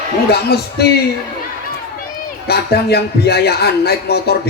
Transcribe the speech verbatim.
Enggak mesti. Kadang yang biayaan naik motor